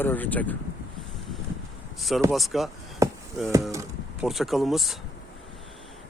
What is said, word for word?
Arayacak. Sarı baska e, portakalımız